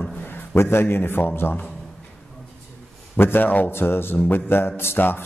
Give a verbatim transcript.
with their uniforms on, with their altars and with their staffs